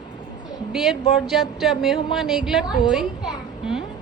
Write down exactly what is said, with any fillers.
বিয়ের বরযাত্রা মেহমান এগুলা কই? হুম